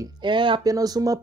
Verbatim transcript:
É apenas uma